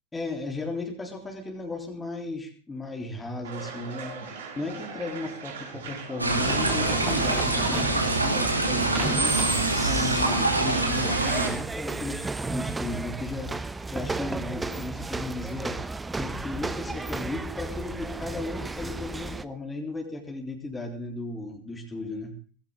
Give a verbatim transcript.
É, é, geralmente o pessoal faz aquele negócio mais, mais raso, assim, né? Não é que entregue uma foto de qualquer forma, mas não tem oportunidade de ter essa foto para ele ter ah, aquele direcionamento para aquele focante dele, né? Que já, eu acho que é um negócio que você pode dizer, definir esse atributo para que ele, cada um ele tenha de uma forma, né? E não vai ter aquela identidade, né, do, do estúdio, né?